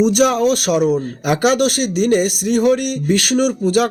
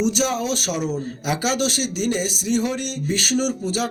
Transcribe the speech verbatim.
পূজা ও স্মরণ। একাদশীর দিনে শ্রীহরি বিষ্ণুর পূজা